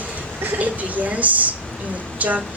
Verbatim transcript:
Et puis yes, une job